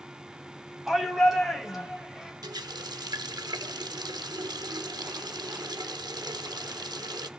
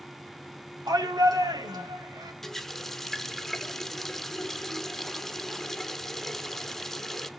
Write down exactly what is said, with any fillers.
Are you ready?